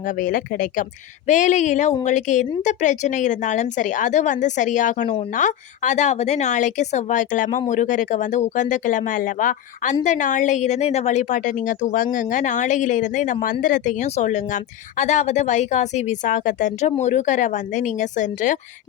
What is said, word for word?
வேலை கிடைக்கும். வேலையில் உங்களுக்கு எந்த பிரச்சனை இருந்தாலும் சரி அது வந்து சரியாகணும்னா, அதாவது நாளைக்கு செவ்வாய்க்கிழமை முருகருக்கு வந்து உகந்த கிழமை அல்லவா, அந்த நாளில் இருந்து இந்த வழிபாட்டை நீங்கள் துவங்குங்க. நாளையிலிருந்து இந்த மந்திரத்தையும் சொல்லுங்க. அதாவது வைகாசி விசாகத்தன்று முருகரை வந்து நீங்கள் சென்று